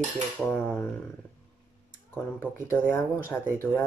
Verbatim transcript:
con, con un poquito de agua, o sea, triturar